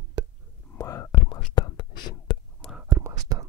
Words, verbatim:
Sinta, Ma Armastan, Sinta, Ma Armastan.